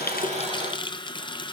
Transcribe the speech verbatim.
(no speech)